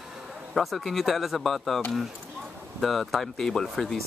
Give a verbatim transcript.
Russell, can you tell us about um, the timetable for these